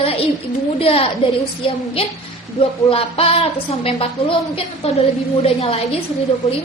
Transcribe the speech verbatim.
ibu muda dari usia mungkin dua puluh delapan atau sampai empat puluh mungkin, atau udah lebih mudanya lagi seperti dua puluh lima